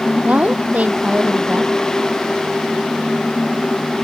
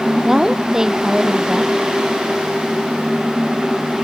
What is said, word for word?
Well, thank you for that.